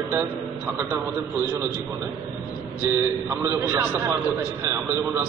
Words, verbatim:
এটা থাকাটা আমাদের প্রয়োজনীয় জীবনে, যে আমরা যখন রাস্তা পার করছি, হ্যাঁ আমরা যখন